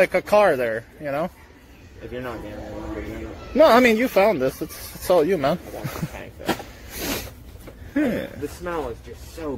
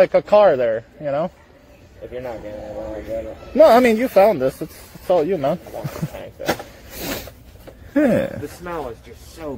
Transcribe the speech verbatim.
like a car there, you know? If you're not getting it, I don't get it. No, I mean, you found this. It's, it's all you, man. I want the tank there. Hmm. The smell is just so